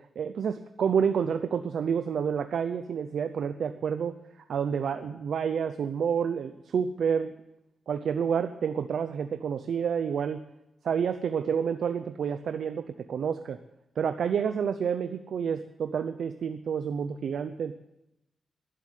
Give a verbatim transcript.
Eh, pues es común encontrarte con tus amigos andando en la calle sin necesidad de ponerte de acuerdo a donde va, vayas, un mall, el súper, cualquier lugar, te encontrabas a gente conocida, igual sabías que en cualquier momento alguien te podía estar viendo que te conozca. Pero acá llegas a la Ciudad de México y es totalmente distinto, es un mundo gigante.